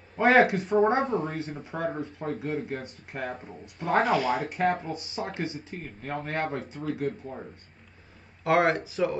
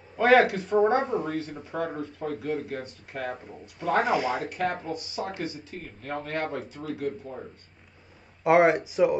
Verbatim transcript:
Oh yeah, because for whatever reason, the Predators play good against the Capitals. But I know why. The Capitals suck as a team. They only have like three good players. All right, so